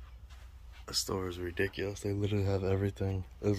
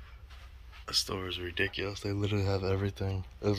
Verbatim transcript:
The store is ridiculous. They literally have everything.